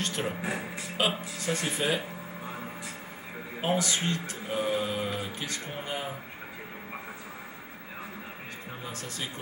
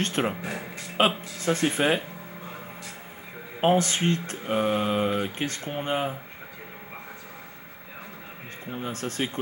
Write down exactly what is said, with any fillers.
Hop, ça c'est fait. Ensuite, euh, qu'est-ce qu'on a? Qu'est-ce qu'on a? Ça c'est quoi?